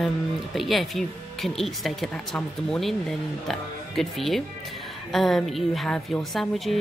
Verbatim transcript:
Um, but yeah, if you can eat steak at that time of the morning, then that's good for you. Um, you have your sandwiches.